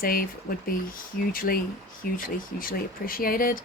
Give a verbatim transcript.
receive would be hugely, hugely, hugely appreciated.